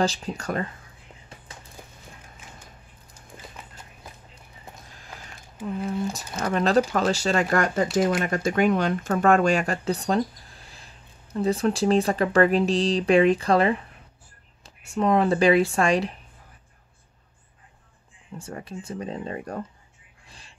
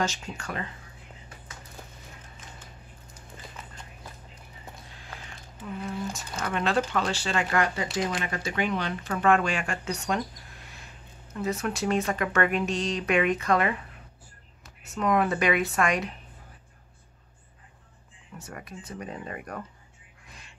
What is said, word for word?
Pink color. And I have another polish that I got that day when I got the green one from Broadway. I got this one. And this one to me is like a burgundy berry color. It's more on the berry side. So I can zoom it in. There we go.